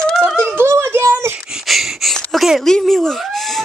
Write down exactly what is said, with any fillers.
Something blue again. Okay, leave me alone.